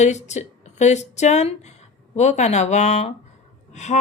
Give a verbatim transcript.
Christian व कानावा